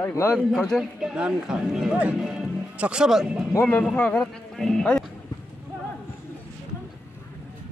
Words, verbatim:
난 가지? 난 가. 작사바. 뭐 매번 가 그래? 아니.